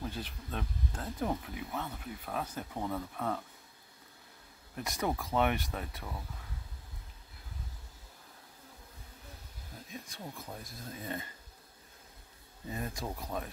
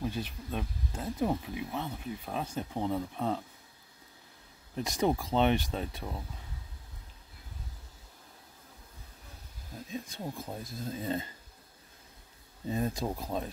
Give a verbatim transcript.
which is, they're, they're doing pretty well, they're pretty fast, they're pulling it apart. But it's still closed though, Torb. It's all closed, isn't it? Yeah. Yeah, it's all closed.